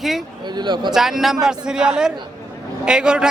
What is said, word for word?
চার নাম্বার সিরিয়ালের এই গরুটা